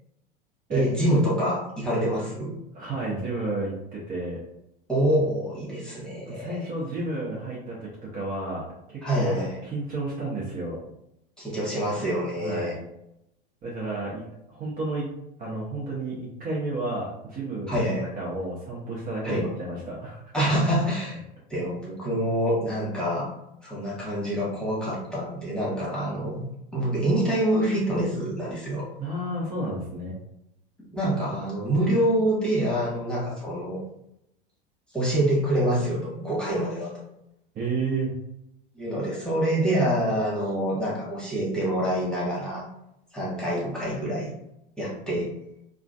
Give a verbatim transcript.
え、ジムとか行かれてます？はい、ジム行ってて、おー、いいですね。最初ジム入った時とかは結はいはい構はい。緊張したんですよ。緊張しますよはい。ね。だから、い本当のい、あの、本当にいっかいめはジムのはいはい。中を散歩しただけで終わっはい。ちゃいました。でも僕もなんか、そんな感じが怖かったんで、なんかあの、僕エニタイムフィットネスなんですよ。ああ、そうなんですね。なんかあの、無料で、あの、なんかその、教えてくれますよと、ごかいまではとええ、いうので、それで、あの、なんか教えてもらいながら、さんかい、ごかいぐらいやって